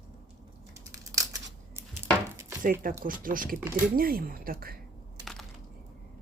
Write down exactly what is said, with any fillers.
Цей також трошки підрівняємо, так.